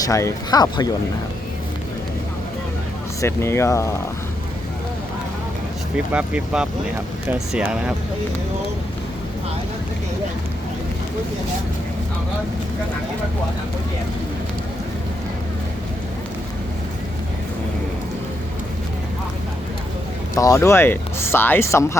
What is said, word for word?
ชัยภาพยนตร์นะครับเซตนี้ก็วิบวับวิบวับนี่ครับเครื่องเสียงนะครับต่อด้วยสายสัมพันธ์